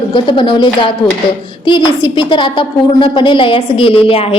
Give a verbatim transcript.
गदगद बनवले जात होतं ती रेसिपी तर आता पूर्णपणे लयास गेलेली आहे।